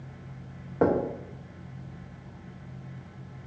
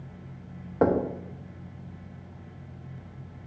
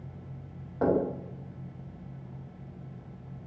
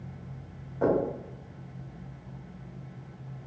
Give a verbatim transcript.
(no speech)